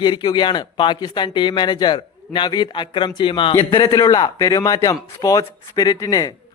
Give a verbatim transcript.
ിക്കുകയാണ് Pakistan team manager Naveed Akram Cheema. ഇത്തരത്തിലുള്ള പെരുമാറ്റം sports സ്പിരിറ്റിന്